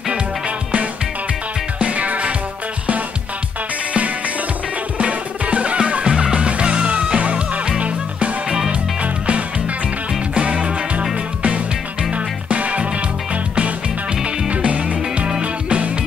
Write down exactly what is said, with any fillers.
(no speech)